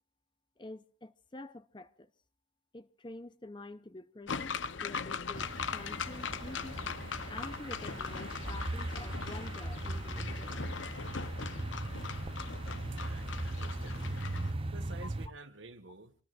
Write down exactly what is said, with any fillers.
is itself a practice. It trains the mind to be present, to appreciate sensory beauty, and to recognize patterns of wonder in the universe. The science behind rainbow